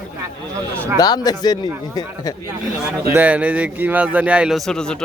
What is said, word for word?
দাম দেখছেন নি? দেন এই যে কি মাছ জানি আইলো ছোট ছোট।